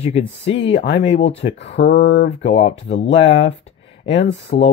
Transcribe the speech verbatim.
As you can see, I'm able to curve, go out to the left, and slow